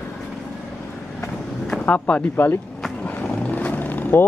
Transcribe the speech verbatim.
Apa dibalik? Oh,